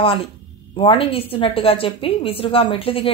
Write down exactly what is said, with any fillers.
warning ఇస్తున్నట్టుగా చెప్పి విసురుగా మెట్లు దిగే